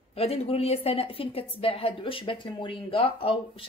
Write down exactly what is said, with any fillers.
غادي تقولوا لي سناء فين كتباع هاد عشبه المورينغا او